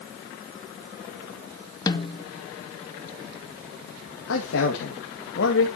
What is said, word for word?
I found him. Wondering